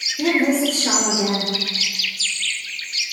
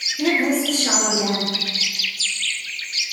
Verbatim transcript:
Missus Shaw again.